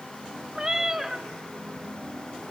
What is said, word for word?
(no speech)